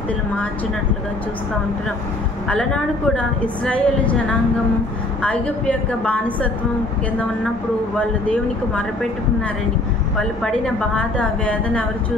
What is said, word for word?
పరిస్థితులు మార్చినట్లుగా చూస్తూ ఉంటున్నాం. అలనాడు కూడా ఇశ్రాయేలు జనాంగము ఐగుప్తు యొక్క బానిసత్వం కింద ఉన్నప్పుడు వాళ్ళు దేవునికి మొరపెట్టుకున్నారండి. వాళ్ళు పడిన బాధ వేదన ఎవరు చూ